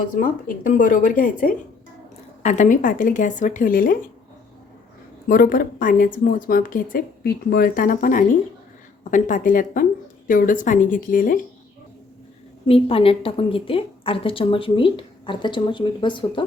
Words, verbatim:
मोजमाप एकदम बरोबर घ्यायचं आहे। आता मी पातेलं गॅसवर ठेवलेलं आहे। बरोबर पाण्याचं मोजमाप घ्यायचं आहे, पीठ मळताना पण आणि आपण पातेल्यात पण तेवढंच पाणी घेतलेलं आहे। मी पाण्यात टाकून घेते अर्धा चम्मच मीठ, अर्धा चम्मच मीठ बस होतं।